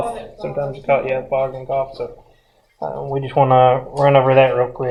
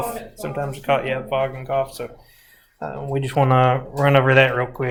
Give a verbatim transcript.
Sometimes we caught, yeah, fog and golf, so uh, we just want to run over that real quick.